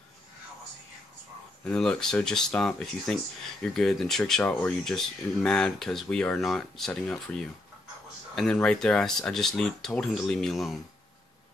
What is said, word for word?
And then look, so just stop. If you think you're good, then trick shot, or you're just mad because we are not setting up for you. And then right there, I, I just leave, told him to leave me alone.